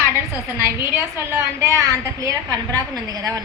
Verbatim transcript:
Orders వస్తున్నాయి వీడియోస్లలో అంటే అంత క్లియర్గా కనపడకుండా ఉంది కదా.